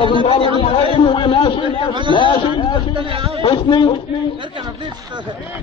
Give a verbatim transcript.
ماشي ماشي حسني